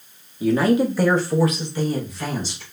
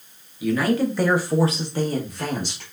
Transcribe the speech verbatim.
United their forces, they advanced